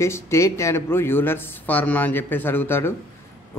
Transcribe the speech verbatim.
State and prove Euler's formula అని చెప్పేసి అడుగుతాడు.